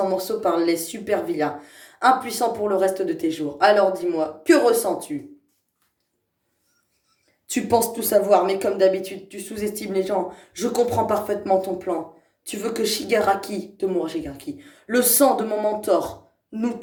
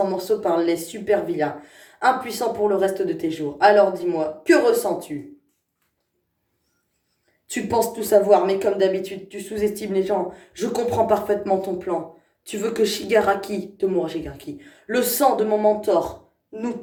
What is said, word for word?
En morceaux par les super vilains, impuissant pour le reste de tes jours. Alors dis-moi, que ressens-tu? Tu penses tout savoir, mais comme d'habitude, tu sous-estimes les gens. Je comprends parfaitement ton plan. Tu veux que Shigaraki, de moi Shigaraki, le sang de mon mentor, nous